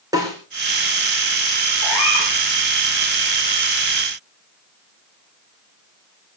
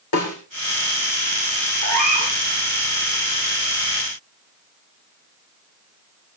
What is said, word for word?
(no speech)